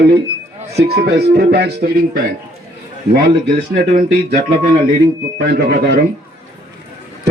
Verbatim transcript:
Six plus two points leading point. వాళ్ళు గెలిచినటువంటి జట్ల పైన లీడింగ్ పాయింట్ల ప్రకారం